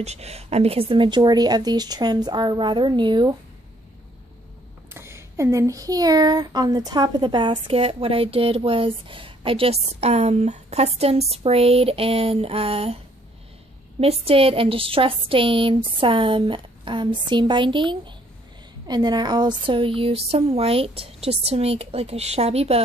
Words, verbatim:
and because the majority of these trims are rather new. And then here on the top of the basket, what I did was I just um, custom sprayed and uh, misted and distress stained some um, seam binding. And then I also used some white just to make like a shabby bow.